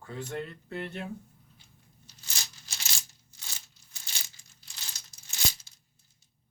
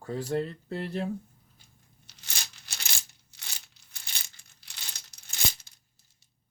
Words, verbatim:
Дякую за відповіді.